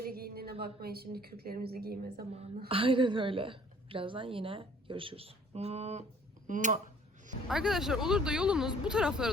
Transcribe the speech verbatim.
Giyindiğine bakmayın, şimdi kürklerimizi giyme zamanı. Aynen öyle. Birazdan yine görüşürüz. Arkadaşlar olur da yolunuz bu taraflara